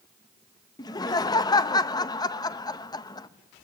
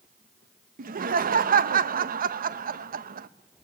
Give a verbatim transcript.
(no speech)